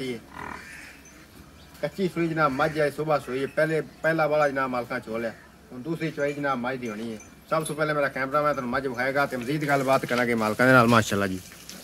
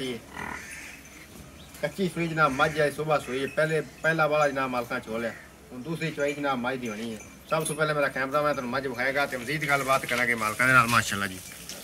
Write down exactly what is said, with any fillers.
कच्ची सूई जनाब मझ आई सुबह सूई पहले पहला वाला जनाब मालका चोल है हूँ दूसरी चवाई जनाब मझ दी होनी है। सब तो पहले मेरा कैमरा मैं तुम मझ विखाएगा तो मजीद गलबात करा मालका माशाअल्लाह जी।